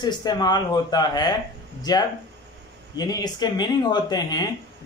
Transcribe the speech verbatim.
इस्तेमाल होता है जब, यानी इसके मीनिंग होते हैं